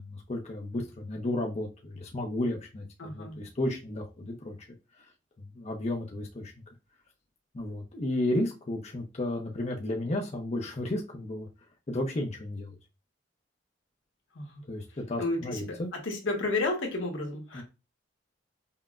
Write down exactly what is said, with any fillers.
насколько я быстро найду работу или смогу ли вообще найти Ага. какой-то источник дохода и прочее, там, объем этого источника. Вот. И риск, в общем-то, например, для меня самым большим риском было это вообще ничего не делать. Ага. То есть это Ну и ты себя остановиться. а ты себя проверял таким образом?